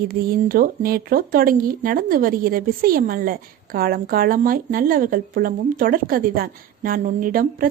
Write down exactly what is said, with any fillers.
இது இன்றோ நேற்றோ தொடங்கி நடந்து வருகிற விஷயம் அல்ல. காலம் காலமாய் நல்லவர்கள் புலம்பும் தொடர்கதைதான். நான் உன்னிடம்